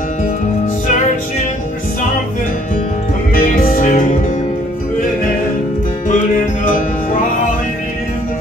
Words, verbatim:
Searching for something I missed to put in, put in the